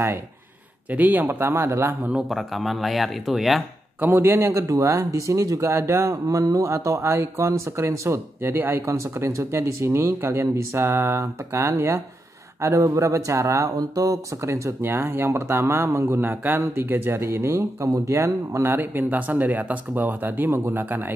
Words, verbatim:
Jadi yang pertama adalah menu perekaman layar itu ya. Kemudian yang kedua, di sini juga ada menu atau icon screenshot. Jadi icon screenshotnya di sini kalian bisa tekan ya. Ada beberapa cara untuk screenshotnya. Yang pertama menggunakan tiga jari ini, kemudian menarik pintasan dari atas ke bawah tadi menggunakan